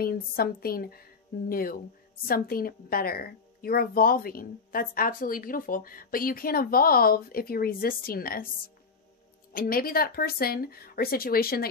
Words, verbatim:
means something new, something better. You're evolving. That's absolutely beautiful. But you can't evolve if you're resisting this. And maybe that person or situation that